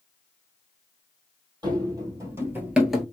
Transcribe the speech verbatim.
(no speech)